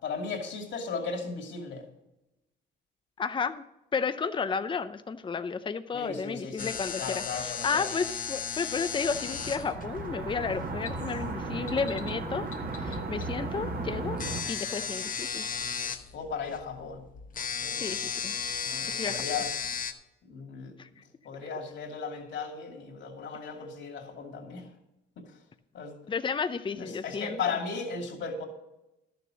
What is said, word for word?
Para mí existe, solo que eres invisible. Ajá. Pero ¿es controlable o no es controlable? O sea, yo puedo Sí, volverme sí, sí, invisible sí. cuando Claro, quiera. claro, Ah, pues, obviamente. pues por eso te digo, si me quiero a Japón, me voy al aeropuerto, me hago invisible, me meto, me siento, llego y dejo de ser invisible. O para ir a Japón. Sí, sí, sí. Yo quiero ir a Japón. Podrías, mm, podrías leerle la mente a alguien y de alguna manera conseguir ir a Japón también. Pero sería más difícil, Es, yo es que siento. para mí el superpoder